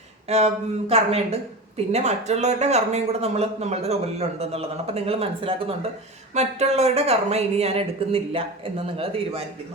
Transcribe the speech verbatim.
കർമ്മയുണ്ട്, പിന്നെ മറ്റുള്ളവരുടെ കർമ്മയും കൂടെ നമ്മൾ നമ്മളുടെ ചുമലിലുണ്ട് എന്നുള്ളതാണ്. അപ്പം നിങ്ങൾ മനസ്സിലാക്കുന്നുണ്ട് മറ്റുള്ളവരുടെ കർമ്മ ഇനി ഞാൻ എടുക്കുന്നില്ല എന്ന് നിങ്ങൾ തീരുമാനിക്കുന്നു.